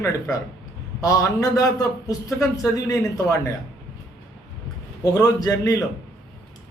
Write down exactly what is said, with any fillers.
నడిపారు. ఆ అన్నదాత పుస్తకం చదివి నేను ఇంత వాడినా. ఒకరోజు జర్నీలో